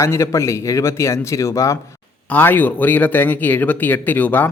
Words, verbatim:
കാഞ്ഞിരപ്പള്ളി എഴുപത്തി അഞ്ച് രൂപ, ആയൂർ ഒരു കിലോ തേങ്ങയ്ക്ക് എഴുപത്തി എട്ട് രൂപ,